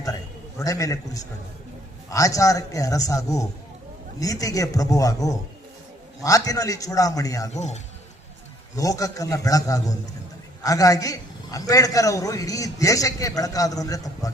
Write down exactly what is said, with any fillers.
ತೊಡೆ ಮೇಲೆ ಕೂರಿಸ್ಕೊಂಡು ಆಚಾರಕ್ಕೆ ಅರಸಾಗು, ನೀತಿಗೆ ಪ್ರಭುವಾಗು, ಮಾತಿನಲ್ಲಿ ಚೂಡಾಮಣಿಯಾಗು, ಲೋಕಕ್ಕೆಲ್ಲ ಬೆಳಕಾಗು ಅಂತ ಹೇಳ್ತಾರೆ. ಹಾಗಾಗಿ ಅಂಬೇಡ್ಕರ್ ಅವರು ಇಡೀ ದೇಶಕ್ಕೆ ಬೆಳಕಾದ್ರು ಅಂದ್ರೆ ತಪ್ಪಾಗ